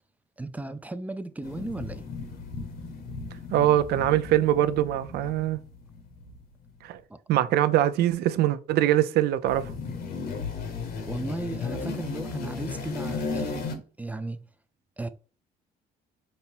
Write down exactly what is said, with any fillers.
انت بتحب ماجد الكدواني ولا ايه؟ اه كان عامل فيلم برضو مع آه، مع كريم عبد العزيز اسمه نادي رجال السل لو تعرفه. والله انا فاكر ان هو كان عريس كده ع- يعني